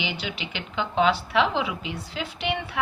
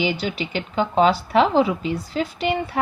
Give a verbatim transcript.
ये जो टिकट का कॉस्ट था वो रुपीज़ फिफ्टीन था।